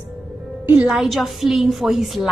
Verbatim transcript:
Elijah fleeing for his life.